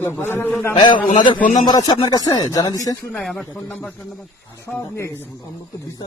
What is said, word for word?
ওনাদের phone number আছে আপনার কাছে? জানা দিচ্ছে?